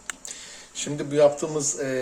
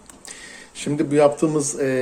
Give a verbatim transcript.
Şimdi bu yaptığımız e,